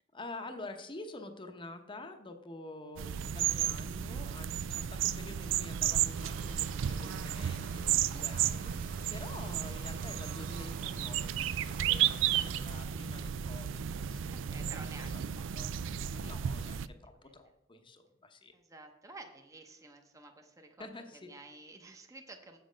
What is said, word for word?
Uhm, allora sì, sono tornata dopo qualche anno, anzi c'è stato un periodo in cui andavamo un attimo così periodicamente, tipo due anni, però in realtà è dal duemiladiciannove che non torno, quindi da prima del Covid. Okay, però neanche troppo. No, neanche troppo, troppo insomma, sì. Esatto, beh, bellissimo insomma questo ricordo che mi Sì. hai descritto e che